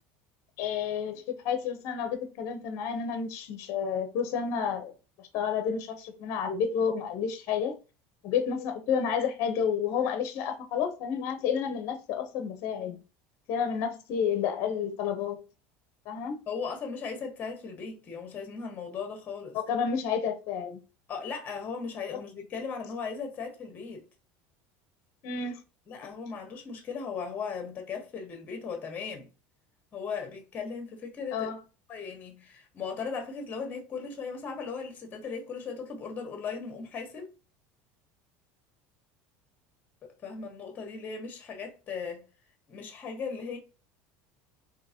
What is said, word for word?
آه، شريك حياتي مثلا لو جيت اتكلمت معاه ان انا مش مش آه، الفلوس اللي انا بشتغلها دي مش هصرف منها على البيت وهو ما قاليش حاجه، وجيت مثلا قلت له انا عايزه حاجه وهو ما قاليش لا، فخلاص تمام، هتلاقيني انا من نفسي اصلا بساعد، هتلاقيني انا من نفسي بقل الطلبات. فاهمه؟ هو اصلا مش عايزه تساعد في البيت، يعني مش عايز منها الموضوع ده هو خالص. كمان مش عايزه تساعد. اه لا، هو مش عايز، هو مش بيتكلم على ان هو عايزها تساعد في البيت. امم. لا هو ما عندوش مشكله، هو هو متكفل بالبيت، هو تمام. هو بيتكلم في فكره اللي اه. هو يعني معترض على فكره اللي هو ان هي كل شويه مثلا، عارفه اللي هو الستات اللي هي كل شويه تطلب اوردر اونلاين ومقوم حاسب. فاهمه النقطه دي اللي هي مش حاجات، مش حاجه اللي هي